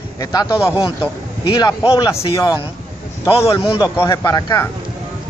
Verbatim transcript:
está todo junto y la población, todo el mundo coge para acá.